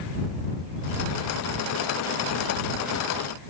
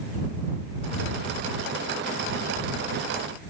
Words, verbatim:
(no speech)